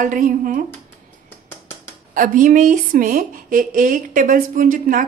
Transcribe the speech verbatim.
डाल रही हूँ। अभी मैं इसमें एक टेबलस्पून जितना